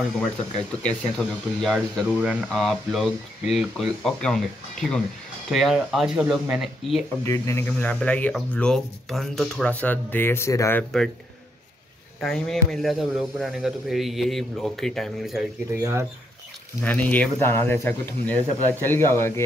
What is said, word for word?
Guys, तो कैसे हैं सब लोग। तो यार ज़रूर आप लोग बिल्कुल ओके होंगे, ठीक होंगे। तो यार आज का व्लॉग मैंने ये अपडेट देने के मिला। भला ये अब व्लॉग बंद तो थोड़ा सा देर से रहा है, बट टाइम ही नहीं मिल रहा था व्लॉग बनाने का, तो फिर यही व्लॉग की टाइमिंग डिसाइड की। तो यार मैंने ये बताना था, ऐसा कुछ थंबनेल से पता चल गया होगा कि